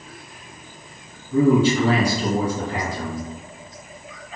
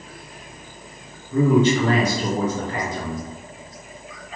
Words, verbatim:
Rouge glanced towards the phantom.